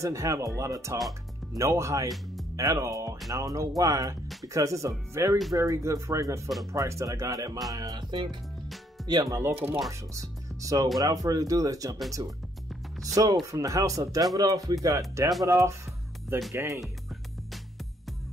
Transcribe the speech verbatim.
doesn't have a lot of talk, no hype at all, and I don't know why, because it's a very, very good fragrance for the price that I got at my, uh, I think, yeah, my local Marshalls. So without further ado, let's jump into it. So from the house of Davidoff, we got Davidoff The Game.